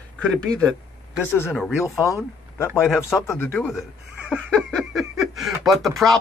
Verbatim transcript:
Could it be that this isn't a real phone? That might have something to do with it. But the problem